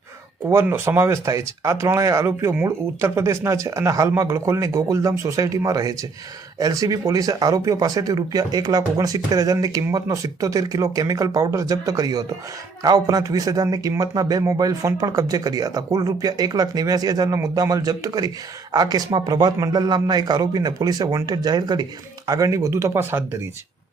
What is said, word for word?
કુંવરનો સમાવેશ થાય છે। આ ત્રણેય આરોપીઓ મૂળ ઉત્તર પ્રદેશના છે અને હાલમાં ગળખોલની ગોકુલધામ સોસાયટીમાં રહે છે। એલસીબી પોલીસે આરોપીઓ પાસેથી રૂપિયા એક લાખ ઓગણસિત્તેર હજારની કિંમતનો સિત્તોતેર કિલો કેમિકલ પાવડર જપ્ત કર્યો હતો। આ ઉપરાંત વીસ હજારની કિંમતના બે મોબાઈલ ફોન પણ કબજે કર્યા હતા। કુલ રૂપિયા એક લાખ નેવ્યાસી હજારનો મુદ્દામાલ જપ્ત કરી આ કેસમાં પ્રભાત મંડલ નામના એક આરોપીને પોલીસે વોન્ટેડ જાહેર કરી આગળની વધુ તપાસ હાથ ધરી છે।